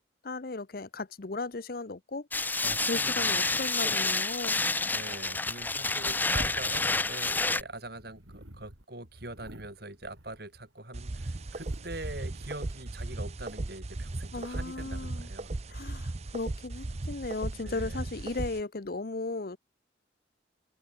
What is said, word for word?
딸을 이렇게 같이 놀아줄 시간도 없고 그 시간이 없었나 보네요. 네. 이 사실 아이가 이제 아장아장 걷 걷고 기어다니면서 이제 아빠를 찾고 하는 그때 기억이 자기가 없다는 게 이제 평생 좀 한이 된다는 아. 거예요. 그렇긴 했겠네요. 진짜로 네. 사실 일에 이렇게 너무